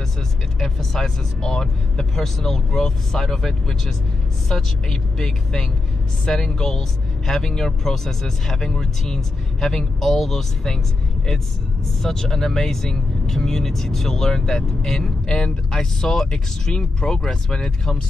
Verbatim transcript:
It emphasizes on the personal growth side of it, which is such a big thing. Setting goals, having your processes, having routines, having all those things. It's such an amazing community to learn that in. And I saw extreme progress when it comes